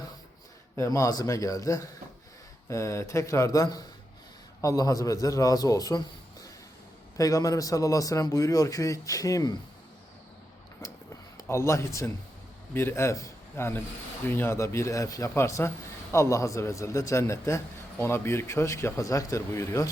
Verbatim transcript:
e, malzeme geldi. E, tekrardan Allah Azze ve Celle razı olsun. Peygamberimiz sallallahu aleyhi ve sellem buyuruyor ki kim Allah için bir ev, yani dünyada bir ev yaparsa Allah Azze ve Celle cennette ona bir köşk yapacaktır buyuruyor.